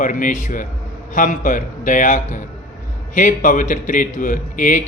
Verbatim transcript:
परमेश्वर हम पर दया कर। हे पवित्र त्रित्व एक